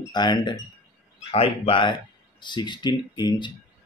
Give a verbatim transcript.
and five by sixteen inch